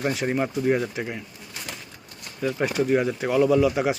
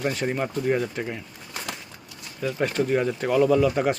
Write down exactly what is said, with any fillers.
শাড়ি মাত্র দুই হাজার টাকায়, এটার প্রাইসটা দুই হাজার টাকা। অল ওভার লতা কাজ